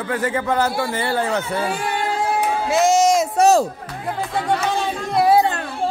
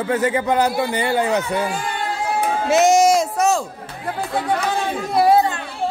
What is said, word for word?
Yo pensé que para Antonella iba a ser. ¡Beso! Yo pensé que para mí era.